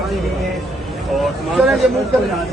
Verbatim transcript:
और